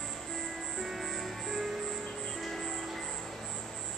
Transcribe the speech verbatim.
(no speech)